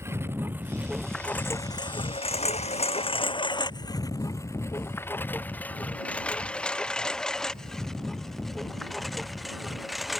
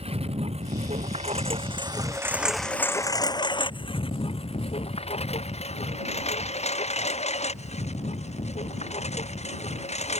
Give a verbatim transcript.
(no speech)